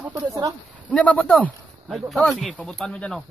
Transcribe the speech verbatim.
Buto na sila. Hindi ba buto? Sige, pabutan mo dyan o.